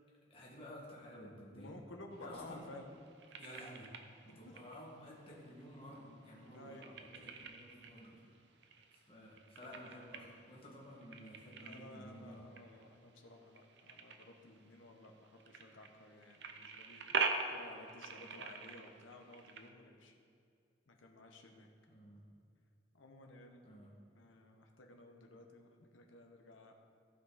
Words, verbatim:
هذه بقى اكتر حاجه بتضايقني. ما هو كلهم معاهم فاهم. يا لهوي بتبقى معاهم قدك مليون مره يعني. ايوه فلا وانت طبعا بتحب. انا انا بصراحه انا جربت الاثنين والله ما بحبش ارجع يعني. بالنسبه لي اتصالات عائليه وبتاع ونقعد اليوم ونمشي. انا كان معايا الشريك عموما يعني محتاج انام دلوقتي ولا كده كده هنرجع